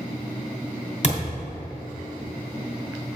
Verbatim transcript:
(no speech)